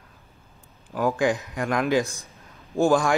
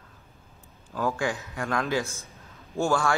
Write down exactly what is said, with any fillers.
Oke, Hernandez. Uh, bahaya